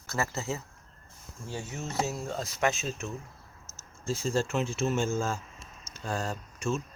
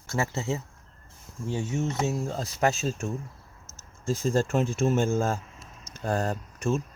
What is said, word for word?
connector here. We are using a special tool. This is a twenty-two mil uh, uh, tool.